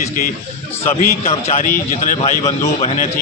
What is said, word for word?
इसके सभी कर्मचारी जितने भाई बंधु बहनें थी